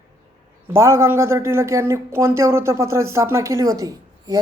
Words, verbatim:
बाळ गंगाधर टिळक यांनी कोणत्या वृत्तपत्राची स्थापना केली होती?